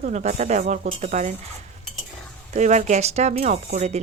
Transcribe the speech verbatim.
ধনেপাতা ব্যবহার করতে পারেন। তো এবার গ্যাসটা আমি অফ করে দিলাম।